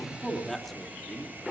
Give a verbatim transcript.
Oh, that's what you mean.